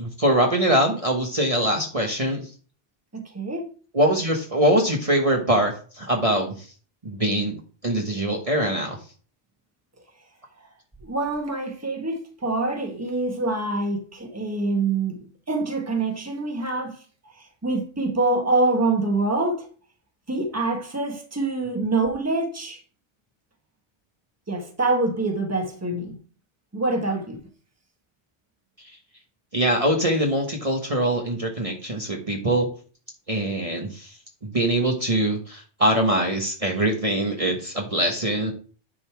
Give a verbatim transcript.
For wrapping it up, I would say a last question. Okay. What was your what was your favorite part about being in the digital era now? Well, my favorite part is like um, interconnection we have with people all around the world, the access to knowledge. Yes, that would be the best for me. What about you? Yeah, I would say the multicultural interconnections with people and being able to automize everything. It's a blessing.